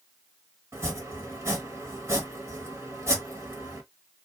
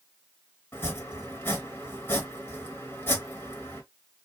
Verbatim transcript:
(no speech)